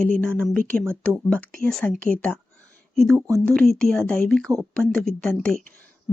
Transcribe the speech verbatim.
ಮೇಲಿನ ನಂಬಿಕೆ ಮತ್ತು ಭಕ್ತಿಯ ಸಂಕೇತ. ಇದು ಒಂದು ರೀತಿಯ ದೈವಿಕ ಒಪ್ಪಂದವಿದ್ದಂತೆ.